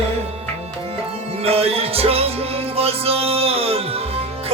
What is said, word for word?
Naicham vazan